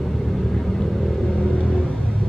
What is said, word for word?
(no speech)